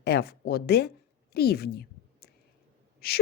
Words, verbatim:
еф о де рівні.